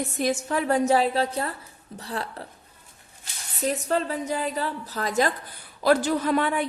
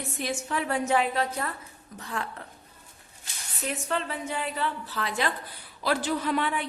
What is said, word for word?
शेषफल बन जाएगा क्या, भा शेषफल बन जाएगा भाजक, और जो हमारा